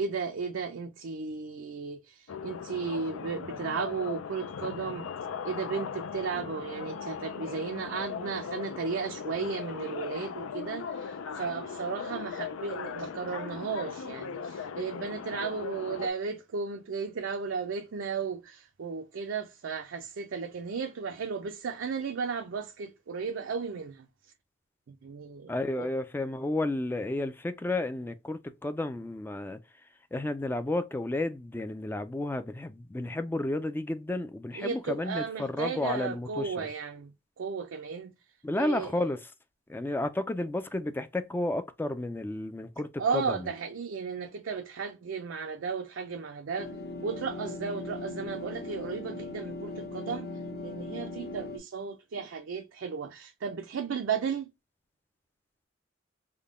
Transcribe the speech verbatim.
ايه ده ايه ده انتي انتي ب- بتلعبوا كرة قدم؟ ايه ده بنت بتلعب؟ يعني انتي هتبقي زينا؟ قعدنا خدنا تريقة شوية من الولاد وكده. فبصراحة ما حبيت ما كررناهاش يعني. إيه، بنات تلعبوا لعبتكم، انتوا جايين تلعبوا لعبتنا و... وكده. فحسيتها، لكن هي بتبقى حلوة. بس انا ليه بلعب باسكت قريبة قوي منها يعني. ايوه ايوه فاهم. هو ال... هي الفكرة ان كرة القدم آه، احنا بنلعبوها كاولاد، يعني بنلعبوها بنحب بنحبوا الرياضة دي جدا، هي وبنحبوا كمان بتبقى نتفرجوا على محتاجة قوة، الموتوشة. يعني قوة كمان. لا لا إيه، خالص، يعني اعتقد الباسكت بتحتاج قوة اكتر من ال... من كرة اه ده القدم. حقيقي، لانك انت بتحجم على ده وتحجم على ده وترقص ده وترقص ده. ما انا بقول لك هي قريبه جدا من كره القدم، لان هي في ترقيصات وفيها حاجات حلوه. طب بتحب البدل؟